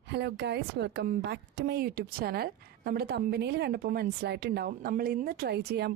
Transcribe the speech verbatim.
Hello guys, welcome back to my YouTube channel. നമ്മുടെ തമ്പനിയിൽ കണ്ടപ്പോൾ മനസ്സിലായിട്ടുണ്ടാവും നമ്മൾ ഇന്ന് ട്രൈ ചെയ്യാൻ